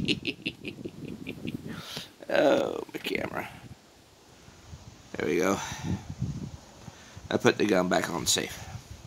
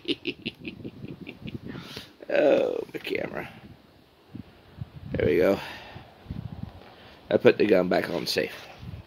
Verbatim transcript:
Oh, the camera. There we go. I put the gun back on safe.